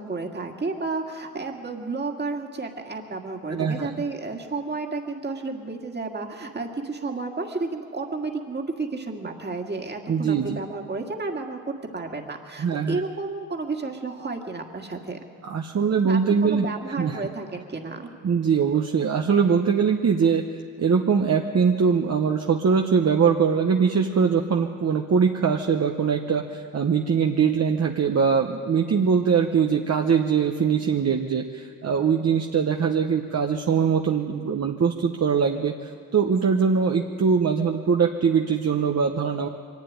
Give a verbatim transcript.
করে থাকে বা অ্যাপ ব্লগার হচ্ছে একটা অ্যাপ ব্যবহার করে হ্যাঁ, থাকে হ্যাঁ। যাতে অ্যা সময়টা কিন্তু আসলে বেঁচে যায় বা আ কিছু সময় পর সেটা কিন্তু অটোমেটিক নোটিফিকেশন পাঠায় যে এতক্ষণ জি, আপনি জি। ব্যবহার করেছেন আর ব্যবহার করতে পারবেন না। তো হ্যাঁ, হ্যাঁ। এরকম কোনো কিছু আসলে হয় কিনা আপনার সাথে? আসলে বা বলতে আপনি কোনো গেলে ব্যবহার করে থাকেন কিনা? জি, অবশ্যই। আসলে বলতে গেলে কি যে এরকম অ্যাপ কিন্তু আমার সচরাচর ব্যবহার করা লাগে। বিশেষ করে যখন কোনো পরীক্ষা আসে বা কোনো একটা আ মিটিং এর ডেডলাইন থাকে বা মিটিং বলতে আরকি ওই যে কাজের যে ফিনিশিং ডেট যে আ ওই জিনিসটা দেখা যায় কি কাজের সময় মতন মানে প্রস্তুত করা লাগবে। তো ওইটার জন্য একটু মাঝে, মাঝে প্রোডাক্টিভিটির জন্য বা ধরেন আ